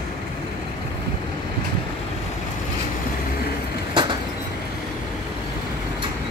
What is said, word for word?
(no speech)